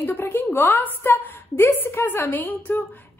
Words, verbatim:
Para quem gosta desse casamento,